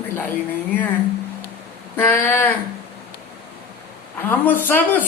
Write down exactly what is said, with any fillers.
मिलाई नहीं है। हम सब